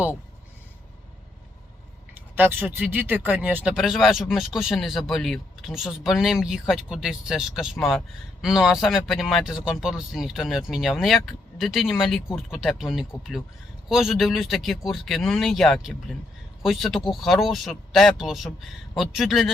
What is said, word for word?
Так що ці діти, звісно, переживають, щоб Мишко ще не заболів. Тому що з больним їхати кудись, це ж кошмар. Ну, а самі розумієте, закон подлості ніхто не відміняв. Ну, як дитині малій куртку теплу не куплю. Ходжу, дивлюсь такі куртки, ну ніякі, блін. Хочеться таку хорошу, теплу, щоб от чуть ли не